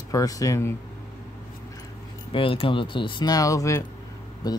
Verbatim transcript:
This person barely comes up to the snout of it, but